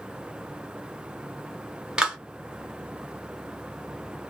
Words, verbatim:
(no speech)